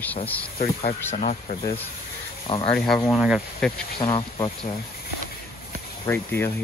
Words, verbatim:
So that's thirty-five percent off for this. Um, I already have one. I got fifty percent off, but uh, great deal here.